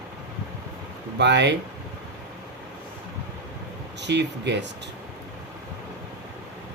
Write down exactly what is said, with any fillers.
by chief guest.